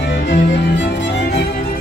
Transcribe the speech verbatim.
(no speech)